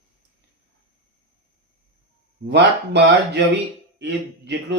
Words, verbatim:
વાત બહાર જવી એ જેટલો